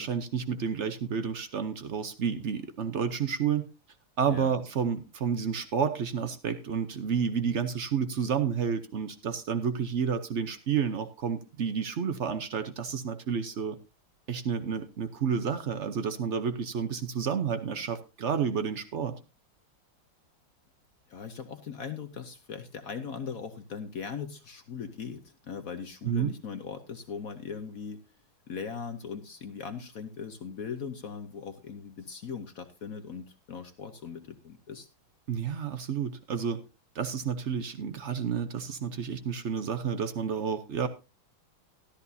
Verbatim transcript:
wahrscheinlich nicht mit dem gleichen Bildungsstand raus wie wie an deutschen Schulen. Ja. Aber vom von diesem sportlichen Aspekt und wie wie die ganze Schule zusammenhält und dass dann wirklich jeder zu den Spielen auch kommt, die die Schule veranstaltet, das ist natürlich so echt 'ne 'ne 'ne coole Sache. Also, dass man da wirklich so 'n bisschen Zusammenhalt mehr schafft, grade über den Sport. Ja, ich habe auch den Eindruck, dass vielleicht der eine oder andere auch dann gerne zur Schule geht, ne, weil die Schule nicht Mhm. nur ein Ort ist, wo man irgendwie lernt und es irgendwie anstrengend ist und Bildung, sondern wo auch irgendwie Beziehung stattfindet und genau Sport so im Mittelpunkt ist. Ja, absolut. Also, das ist natürlich grade, ne das ist natürlich echt 'ne schöne Sache, dass man da auch, ja